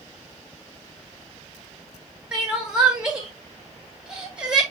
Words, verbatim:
They don't love me.